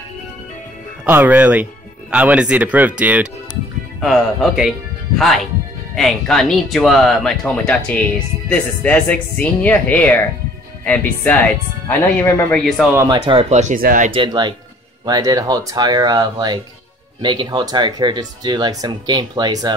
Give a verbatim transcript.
Oh, really? I want to see the proof, dude. Uh, okay. Hi. And konnichiwa, my Tomodachis. This is Essex Senior here. And besides, I know you remember you saw on my Tire plushies that I did, like, when I did a whole tire of, like, making whole tire characters to do, like, some gameplays of